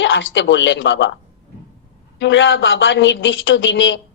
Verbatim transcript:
আসতে বললেন বাবা। আমরা বাবার নির্দিষ্ট দিনে